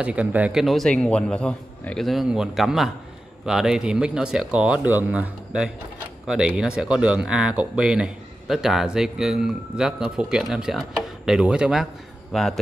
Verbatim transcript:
Chỉ cần về kết nối dây nguồn vào thôi. Đấy, cái nguồn cắm mà. Và ở đây thì mic nó sẽ có đường đây. Các để ý nó sẽ có đường A cộng B này. Tất cả dây rác phụ kiện em sẽ đầy đủ hết cho bác. Và từ